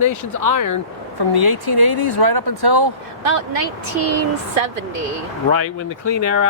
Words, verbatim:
Nations iron from the eighteen eighties right up until about nineteen seventy. Right, when the Clean Air